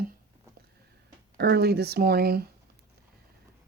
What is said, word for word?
early this morning.